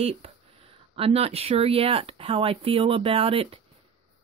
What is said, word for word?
I'm not sure yet how I feel about it.